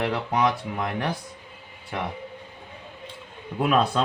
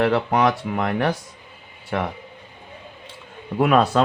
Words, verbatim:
जाएगा पाँच माइनस चार गुना सम